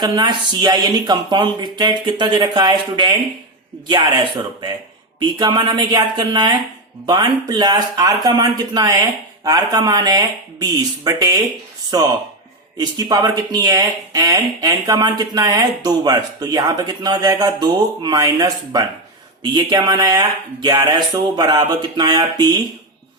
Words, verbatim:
करना, सी आई यानी compound interest कितना दे रखा है स्टूडेंट, ग्यारह सौ रुपए। पी का मान हमें याद करना है वन प्लस आर का मान कितना है, आर का मान है बीस बटे सौ, इसकी पावर कितनी है एन, एन का मान कितना है दो वर्ष, तो यहां पे कितना हो जाएगा दो माइनस वन, तो ये क्या मान आया ग्यारह सौ बराबर कितना आया पी